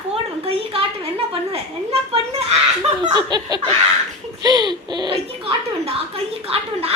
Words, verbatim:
போடுவேன், கை காட்டுவேன். என்ன பண்ணுவேன் என்ன பண்ணு கை காட்டுவேன்டா கை காட்டுவேன்டா